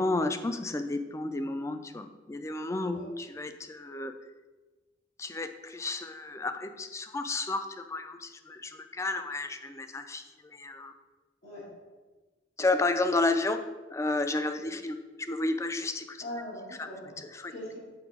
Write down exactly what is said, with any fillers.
je pense que ça dépend des moments, tu vois? Il y a des moments où tu vas être, heu, tu vas être plus, heu après c'est souvent le soir, tu vois? Par exemple, si je me je me cale, ouais, je vais me mettre un film et heu tu vois, par exemple, dans l'avion, heu, j'ai regardé des films. Je me voyais pas juste écouter de la musique, enfin, faut être faut être